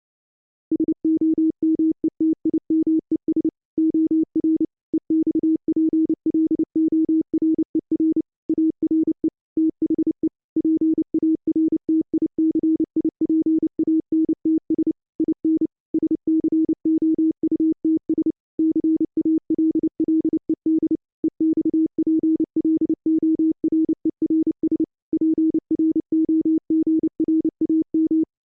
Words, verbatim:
(no speech)